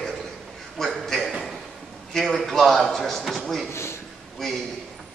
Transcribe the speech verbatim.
with Daniel. Here at GLIDE just this week, we